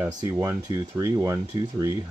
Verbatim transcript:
Uh, see one, two, three, one, two, three.